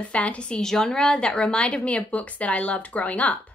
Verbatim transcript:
fantasy genre that reminded me of books that I loved growing up.